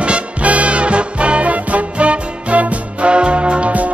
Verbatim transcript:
(no speech)